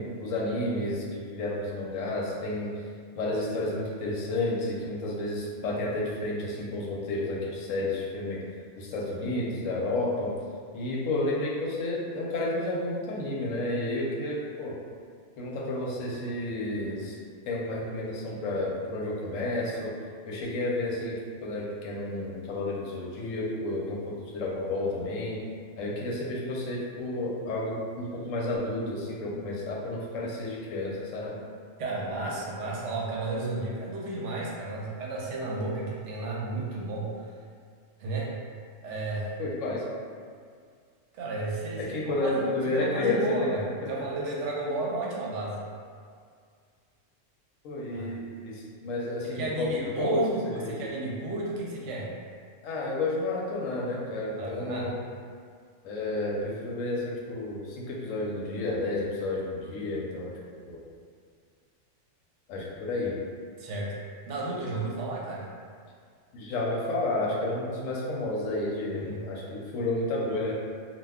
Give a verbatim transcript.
os animes que vieram dos mangás, tem várias histórias muito interessantes e que muitas vezes batem até de frente assim com os roteiros aqui de séries de filme dos Estados Unidos, da Europa. E, pô, eu lembrei que você é um cara que já viu muito anime, né? E aí eu queria, pô, perguntar pra você se, se tem alguma recomendação pra por onde eu começo. Eu cheguei a ver, assim, tipo, quando eu era pequeno, um Cavaleiro do Zodíaco, eu vi um pouco de Dragon Ball também. Aí eu queria saber de você, tipo, algo um pouco mais adulto, assim, pra eu começar, pra não ficar nessa de criança, sabe? Cara, massa, massa. Ó, Cavaleiro do Zodíaco é top demais, cara. Cada cena louca que tem lá, muito bom, né? É, Foi quase. cara, É você que quando eu, quando pode, eu você era pode fazer criança, boa, né? velho. O Cavaleiro de Dragon Ball é uma ótima base. Foi isso. Mas, Você quer assim, qual, anime qual outro que você longo? Você viu? quer anime curto? O que que você quer? Ah, eu gosto de maratonar, né, cara? Maratonar? Então, é, prefiro ver, assim, tipo, cinco episódios no dia, dez episódios no dia. Então, tipo, acho que por aí. Certo. Naruto, já ouviu falar, cara? Já ouvi falar, acho que é um dos mais famosos aí, de, Hum. acho que furou muita bolha.